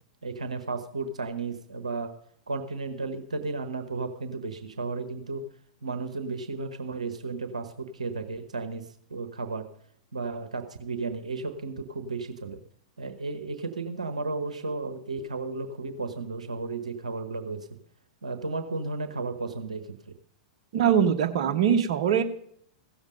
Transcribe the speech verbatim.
এখানে fast food, Chinese বা continental ইত্যাদি রান্নার প্রভাব কিন্তু বেশি। শহরে কিন্তু মানুষজন বেশিরভাগ সময় রেস্টুরেন্টে ফাস্টফুড খেয়ে থাকে, চাইনিজ খাবার বা কাচ্চি বিরিয়ানি এইসব কিন্তু খুব বেশি চলে। এ- এ- এক্ষেত্রে কিন্তু আমারও অবশ্য এই খাবারগুলো খুবই পছন্দ, শহরে যে খাবারগুলো রয়েছে। আহ, তোমার কোন ধরনের খাবার পছন্দ এই ক্ষেত্রে? না বন্ধু, দেখো আমি শহরে